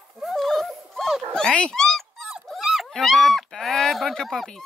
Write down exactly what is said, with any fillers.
Hey! You bad, bad bunch of puppies.